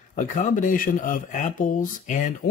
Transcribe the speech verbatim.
A combination of apples and